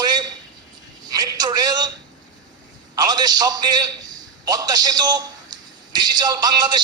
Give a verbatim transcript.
metro rail, আমাদের স্বপ্নের পদ্মা সেতু, ডিজিটাল বাংলাদেশ